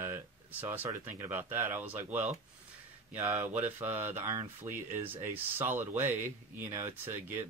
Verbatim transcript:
Uh, so I started thinking about that. I was like, well, uh, what if uh, the Iron Fleet is a solid way, you know, to get